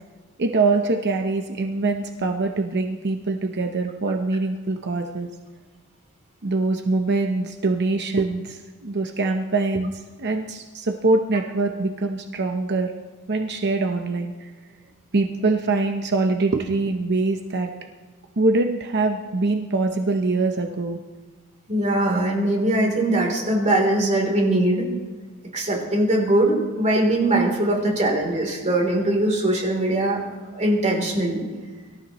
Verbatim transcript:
It also carries immense power to bring people together for meaningful causes. Those moments, donations, those campaigns, and support network become stronger when shared online. People find solidarity in ways that wouldn't have been possible years ago. Yeah, and maybe I think that's the balance that we need. Accepting the good while being mindful of the challenges, learning to use social media intentionally,